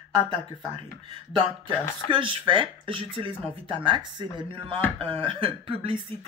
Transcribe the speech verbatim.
attaque que farine. Donc, euh, ce que je fais, j'utilise mon Vitamax. Ce n'est nullement euh, publicité